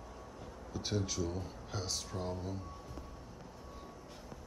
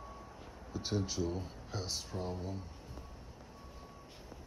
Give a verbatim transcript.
potential pest problem.